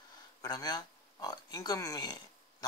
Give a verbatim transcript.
그러면 어, 임금이